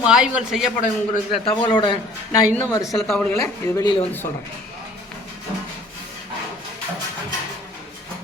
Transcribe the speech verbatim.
ஆய்வுகள் செய்யப்படுங்கிற தகவலோட நான் இன்னும் ஒரு சில தகவல்களை இது வெளியில் வந்து சொல்கிறேன்.